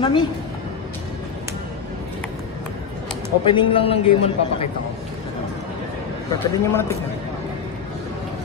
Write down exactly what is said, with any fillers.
Mami. Opening lang ng game mo, papakita ko. Pwede niyo muna tignan.